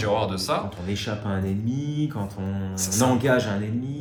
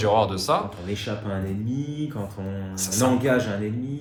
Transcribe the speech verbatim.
horreur de ça. Quand on échappe à un ennemi, quand on, on engage un ennemi.